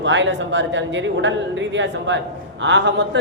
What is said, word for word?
வாயில சம்பாதிச்சாலும் சரி, உடல் ரீதியாக சம்பா ஆக மொத்த